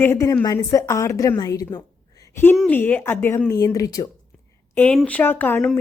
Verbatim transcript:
അദ്ദേഹത്തിൻ്റെ മനസ്സ് ആർദ്രമായിരുന്നു. ഹിൻലിയെ അദ്ദേഹം നിയന്ത്രിച്ചു. ഏൻഷാ കാണും